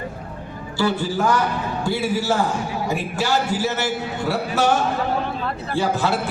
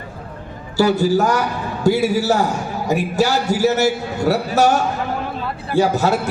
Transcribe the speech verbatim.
तो जिल्हा बीड जिल्हा आणि त्या जिल्ह्याने रत्न या भारतीय